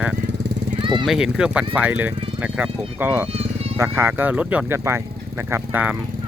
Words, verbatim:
นะผมไม่เห็นเครื่องปั่นไฟเลยนะครับผมก็ราคาก็ลดหย่อนกันไปนะครับตาม